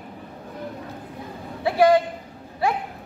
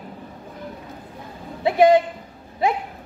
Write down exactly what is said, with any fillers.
Take care.